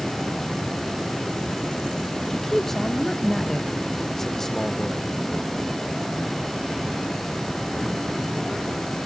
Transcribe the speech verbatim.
He keeps on looking at it, said the small boy.